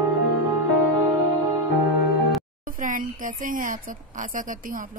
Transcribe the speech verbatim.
friend कैसे हैं आप सब, आशा करती हूँ आप लोग